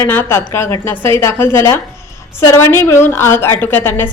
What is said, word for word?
तात्काळ घटनास्थळी दाखल झाल्या। सर्वांनी मिळून आग आटोक्यात आणण्यासाठी